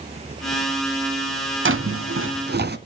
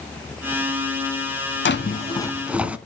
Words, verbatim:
(no speech)